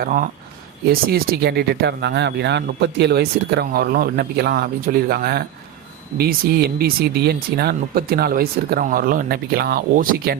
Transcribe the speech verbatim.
SC ST கேண்டிடேட்டாக இருந்தாங்க அப்படின்னா முப்பத்தி ஏழு வயசு இருக்கிறவங்க அவர்களும் விண்ணப்பிக்கலாம் அப்படின்னு சொல்லியிருக்காங்க. பிசி எம்பிசி டிஎன்சினா முப்பத்தி நாலு வயசு இருக்கிறவங்க அவர்களும் விண்ணப்பிக்கலாம். ஓசி கேண்டி